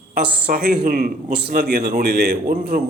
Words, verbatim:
அஸ்-ஸஹீஹுல் முஸ்னத் என்ற நூலிலே ஒன்று